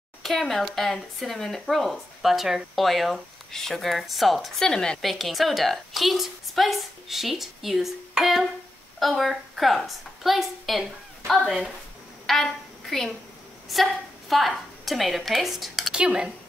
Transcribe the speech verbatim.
caramel and cinnamon rolls, butter, oil, sugar, salt, cinnamon, baking soda, heat, spice sheet, use pail over crumbs, place in oven, add cream. Step five, tomato paste, cumin,